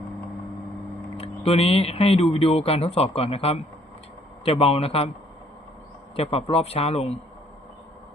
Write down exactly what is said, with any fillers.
ตัวนี้ให้ดูวิดีโอการทดสอบก่อนนะครับจะเบานะครับจะปรับรอบช้าลง